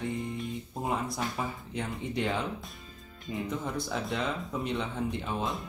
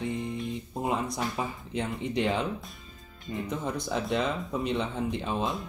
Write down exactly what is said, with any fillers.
Dari pengelolaan sampah yang ideal, hmm. itu harus ada pemilahan di awal